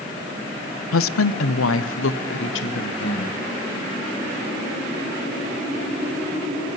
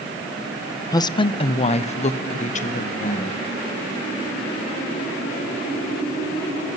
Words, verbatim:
Husband and wife look at each other and